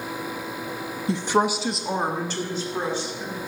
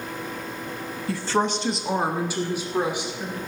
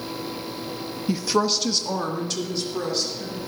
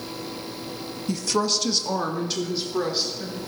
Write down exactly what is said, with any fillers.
He thrust his arm into his breast and